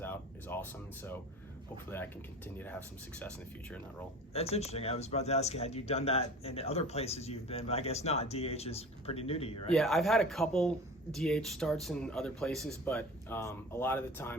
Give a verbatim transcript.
out is awesome. And so hopefully I can continue to have some success in the future in that role. That's interesting. I was about to ask you, had you done that in other places you've been, but I guess not. D H is pretty new to you, right? Yeah, I've had a couple D H starts in other places, but um, a lot of the time